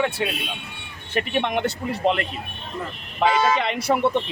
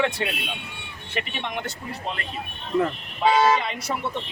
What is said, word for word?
ছেড়ে দিলাম, সেটিকে বাংলাদেশ পুলিশ বলে কি না, বা এটা কি আইনসঙ্গত কি?